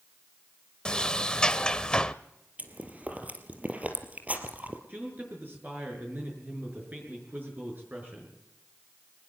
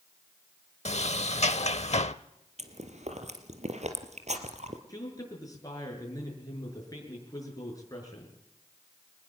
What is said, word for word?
She looked up at the spire and then at him with a faintly quizzical expression.